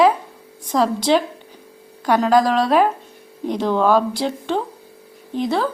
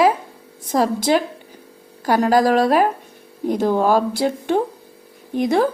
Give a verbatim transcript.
subject ಕನ್ನಡದೊಳಗೆ, ಇದು object, ಇದು